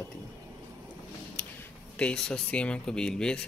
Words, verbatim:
तेईस सौ अस्सी एम एम का व्हील बेस